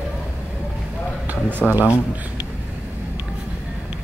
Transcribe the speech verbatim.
Tanza Lounge.